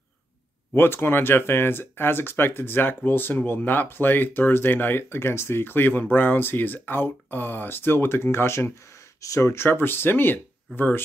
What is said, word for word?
What's going on, Jet fans? As expected, Zach Wilson will not play Thursday night against the Cleveland Browns. He is out uh, still with the concussion. So Trevor Siemian versus